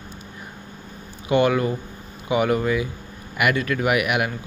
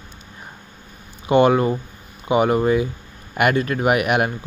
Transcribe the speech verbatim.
Call, Callaway, edited by Alan